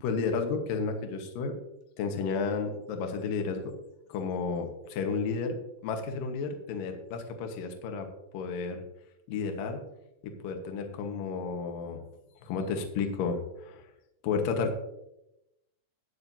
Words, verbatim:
Pues liderazgo, que es en la que yo estuve, te enseñan las bases de liderazgo, como ser un líder, más que ser un líder, tener las capacidades para poder liderar y poder tener como, ¿cómo te explico? Poder tratar